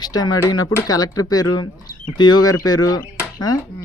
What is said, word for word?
next time అడిగినప్పుడు collector పేరు, PO గారి పేరు